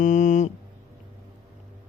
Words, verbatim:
(no speech)